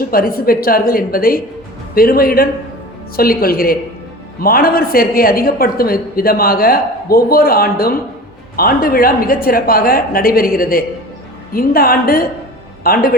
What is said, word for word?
பரிசு பெற்றார்கள் என்பதை பெருமையுடன் சொல்லிக்கொள்கிறேன். மாணவர் சேர்க்கை அதிகப்படுத்தும் விதமாக ஒவ்வொரு ஆண்டும் ஆண்டு விழா மிகச்சிறப்பாக நடைபெறுகிறது. இந்த ஆண்டு ஆண்டு